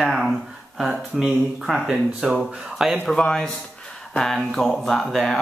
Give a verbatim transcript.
down at me crapping, so I improvised and got that there.